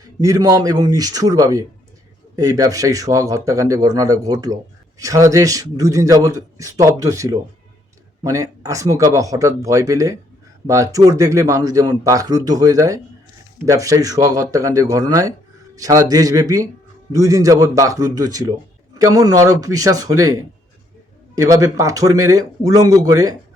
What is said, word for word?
নির্মম এবং নিষ্ঠুরভাবে এই ব্যবসায়ী সোহাগ হত্যাকাণ্ডের ঘটনাটা ঘটল। সারা দেশ দুই দিন যাবৎ স্তব্ধ ছিল। মানে আচমকা বা হঠাৎ ভয় পেলে বা চোর দেখলে মানুষ যেমন বাকরুদ্ধ হয়ে যায়, ব্যবসায়ী সোহাগ হত্যাকাণ্ডের ঘটনায় সারা দেশব্যাপী দুই দিন যাবৎ বাকরুদ্ধ ছিল। কেমন নরপিশাচ হলে এভাবে পাথর মেরে উলঙ্গ করে